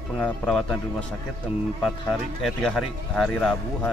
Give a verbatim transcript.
perawatan di rumah sakit empat hari, eh tiga hari, hari Rabu, hari